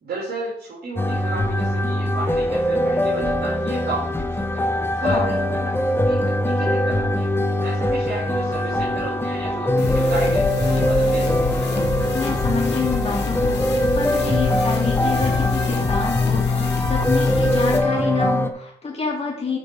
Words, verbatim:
दरअसल छोटी-मोटी खराबी जैसे कि वायरिंग या फिर बैटरी बदलना ये गाँव में हो सकता है। पर हाँ, अगर आपको कोई तकनीकी दिक्कत आती है, ऐसे में शहर के जो सर्विस सेंटर होते हैं या जो टेक्निकल गाइड है, ये मदद ले सकते हैं। मैं समझ रही हूँ बातों को, पर मुझे ये बताइए कि अगर किसी किसान को तकनीकी जानकारी ना हो, तो क्या वह ठीक